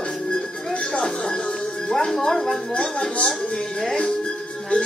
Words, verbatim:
One more, one more, one more. Yes.